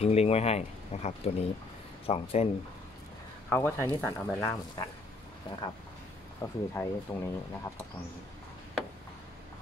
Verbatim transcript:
ทิ้งลิงก์ไว้ให้นะครับตัวนี้สองเส้นเขาก็ใช้นิสสันอัลเมร่าเหมือนกันนะครับก็คือใช้ตรงนี้นะครับกับตรงนี้